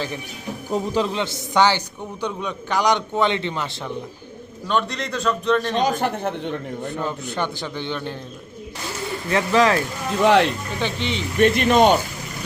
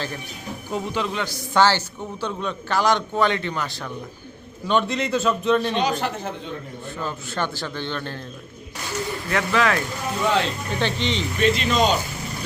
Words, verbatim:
দেখেন কবুতরগুলোর size, কবুতরগুলোর colour quality মাশাআল্লাহ। Not দিলেই তো সব জোড়া নিয়ে নেবে, সাথে সাথে জোড়া নেবে ভাই, সব সাথে সাথে জোড়া নিয়ে নেবে। রিয়াদ ভাই, জি ভাই, এটা কি বেজি নট?